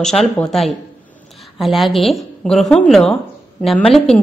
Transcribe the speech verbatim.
దోషాలు పోతాయి. అలాగే గృహంలో నెమ్మలి